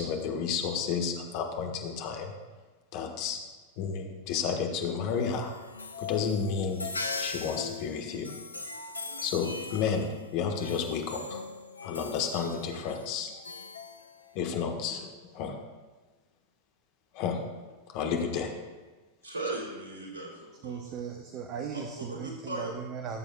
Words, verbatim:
with the resources at that point in time that decided to marry her. It doesn't mean she wants to be with you. So men, you have to just wake up and understand the difference. If not, hmm, hmm, I'll leave it there. So, so, so are you insinuating that women have